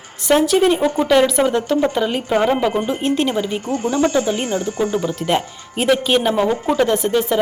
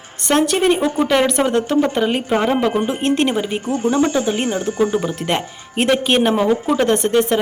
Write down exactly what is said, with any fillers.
ಸಂಜೀವಿನಿ ಒಕ್ಕೂಟ ಎರಡ್ ಸಾವಿರದ ಹತ್ತೊಂಬತ್ತರಲ್ಲಿ ಪ್ರಾರಂಭಗೊಂಡು ಇಂದಿನವರೆಗೂ ಗುಣಮಟ್ಟದಲ್ಲಿ ನಡೆದುಕೊಂಡು ಬರುತ್ತಿದೆ. ಇದಕ್ಕೆ ನಮ್ಮ ಒಕ್ಕೂಟದ ಸದಸ್ಯರ